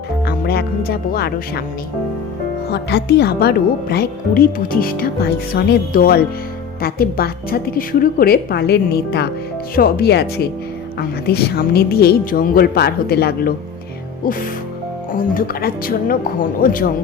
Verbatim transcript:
আমরা এখন যাব আরো সামনে। হঠাৎই আবারও প্রায় কুড়ি পঁচিশটা পাইসনের দল, তাতে বাচ্চা থেকে শুরু করে পালের নেতা সবই আছে, আমাদের সামনে দিয়েই জঙ্গল পার হতে লাগলো। উফ, অন্ধকারাচ্ছন্ন ঘন জঙ্গল।